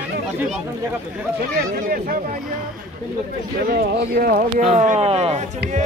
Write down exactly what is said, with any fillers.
चलो हो गया हो गया।